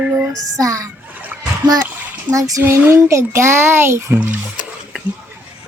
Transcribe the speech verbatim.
Lusa. Ma mag-swimming ka, guys. Hmm.